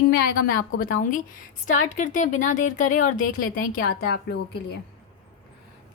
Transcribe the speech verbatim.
में आएगा मैं आपको बताऊंगी। स्टार्ट करते हैं बिना देर करे और देख लेते हैं क्या आता है आप लोगों के लिए।